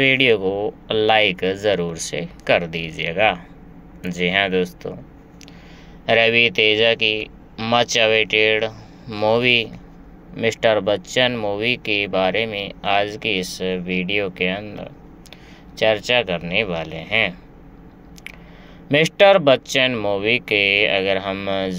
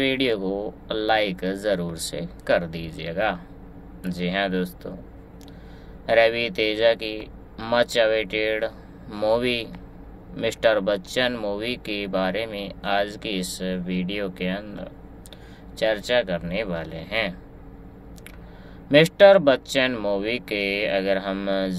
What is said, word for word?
Video को like ज़रूर से कर दीजिएगा। जी हाँ दोस्तों, रवि तेजा की much awaited movie mister Bachchan movie के बारे में आज की इस वीडियो के अंदर चर्चा करने वाले हैं। मिस्टर बच्चन मूवी के अगर हम